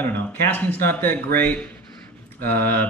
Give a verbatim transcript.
I don't know, casting's not that great. Uh,